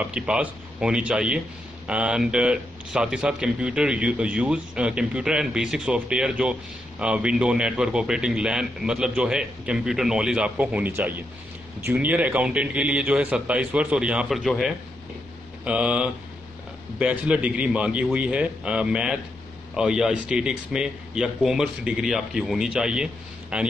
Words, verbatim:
आपके पास होनी चाहिए। एंड uh, साथ ही साथ computer use computer and basic software जो विंडो नेटवर्क ऑपरेटिंग लैन मतलब जो है कंप्यूटर नॉलेज आपको होनी चाहिए। जूनियर अकाउंटेंट के लिए जो है सत्ताईस वर्ष और यहाँ पर जो है बैचलर डिग्री मांगी हुई है मैथ या स्टेटिक्स में या कॉमर्स डिग्री आपकी होनी चाहिए। एंड